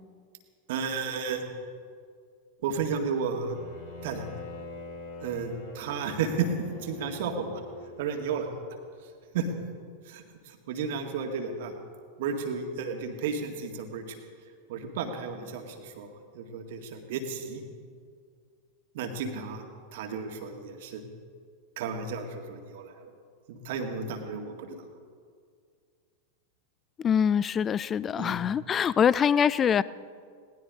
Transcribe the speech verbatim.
呃，我分享给我太太，呃，她经常笑话我，她说你又来了。我经常说这个啊 ，virtue， 呃，这个 patience is a virtue， 我是半开玩笑式说嘛，就是说这个事儿别急。那经常她就是说也是开玩笑式说你又来了，她有没有当真我不知道。嗯，是的是的，我觉得他应该是